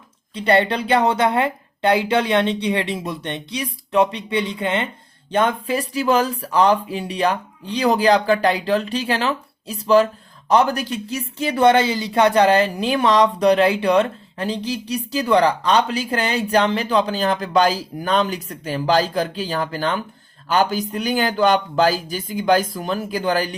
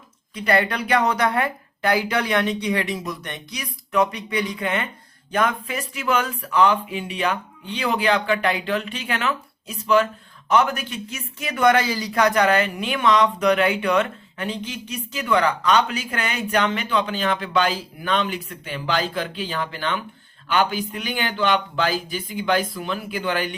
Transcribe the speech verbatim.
कि टाइटल क्या होता है, टाइटल यानी कि हेडिंग बोलते हैं, किस टॉपिक पे लिख रहे हैं। यहाँ फेस्टिवल्स ऑफ इंडिया, ये हो गया आपका टाइटल, ठीक है ना। इस पर अब देखिए किसके द्वारा ये लिखा जा रहा है, नेम ऑफ द राइटर, यानी कि किसके द्वारा आप लिख रहे हैं एग्जाम में, तो आपने यहाँ पे बाई नाम लिख सकते हैं, बाई करके यहाँ पे नाम, आप स्पेलिंग है तो आप बाई, जैसे कि बाई सुमन के द्वारा